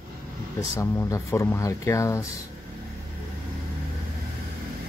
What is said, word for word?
Empezamos las formas arqueadas.